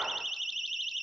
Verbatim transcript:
(no speech)